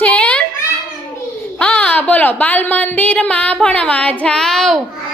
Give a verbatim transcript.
છે? હા બોલો, બાલ મંદિરમાં ભણવા જાવ.